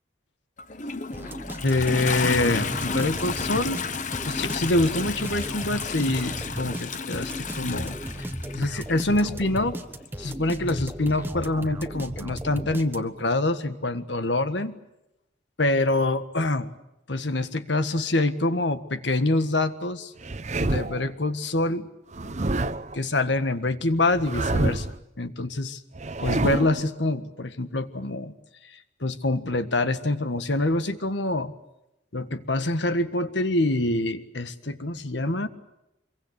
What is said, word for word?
Eh, Better Call Saul, si, si te gustó mucho Breaking Bad, sí, como que te quedaste como... Es, es un spin-off, se supone que los spin-offs pues, realmente como que no están tan involucrados en cuanto al orden, pero pues en este caso sí hay como pequeños datos de Better Call Saul que salen en Breaking Bad y viceversa. Entonces, pues verlas es como, por ejemplo, como pues completar esta información, algo así como lo que pasa en Harry Potter y este, ¿cómo se llama?